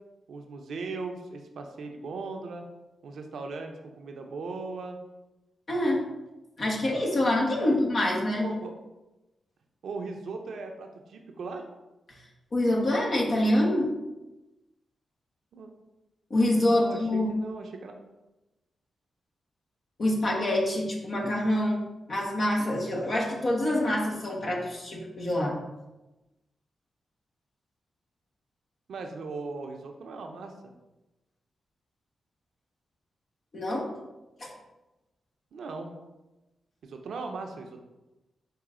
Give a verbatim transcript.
os museus, esse passeio de gôndola, uns restaurantes com comida boa. É, acho que é isso, lá não tem muito mais, né? O, o risoto é prato típico lá? O risoto é, né, italiano? O Não, risoto, achei que não, achei que era. o espaguete, tipo macarrão, as massas de lá. Eu acho que todas as massas são pratos típicos de lá. Mas o risoto não é uma massa. Não? Não. Risoto não é uma massa, risoto.